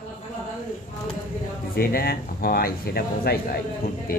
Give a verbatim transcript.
যেটা হয় সেটা বোঝাই যায় ঘুরতে